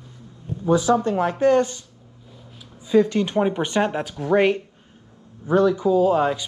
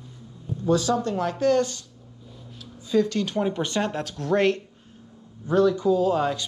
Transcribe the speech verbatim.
with something like this, fifteen, twenty percent, that's great. Really cool uh, experience.